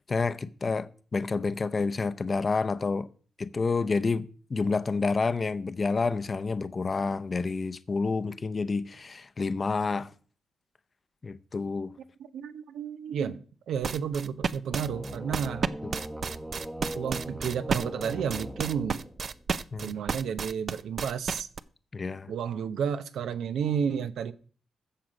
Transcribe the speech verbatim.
Misalnya kita bengkel-bengkel kayak misalnya kendaraan atau itu jadi jumlah kendaraan yang berjalan misalnya berkurang dari sepuluh mungkin jadi lima itu. Iya, ya itu ber- ber- berpengaruh karena uang kebijakan kota tadi yang bikin Hmm, semuanya jadi berimbas. ya. Uang juga sekarang ini yang tadi